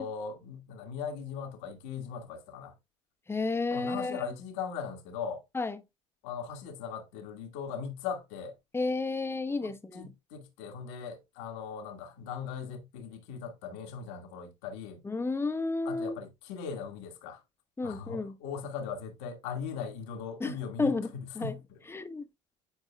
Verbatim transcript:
となんだ宮城島とか池江島とか言ってたかな。へこの長篠からえ。いちじかんぐらいなんですけど、はい。あの橋でつながっている離島がみっつあって、へえ、いいこっち行っですね。てきて、ほんで、あの、なんだ、断崖絶壁で切り立った名所みたいなところ行ったり、うあとやっぱーん。り綺麗な海ですか。うん、うあの、ん。大阪では絶対ありえない色の海を見に行ったりですね。はい。